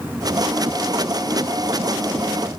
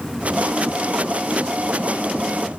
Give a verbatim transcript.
(no speech)